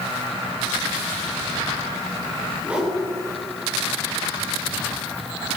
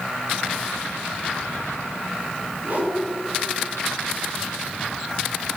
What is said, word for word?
(no speech)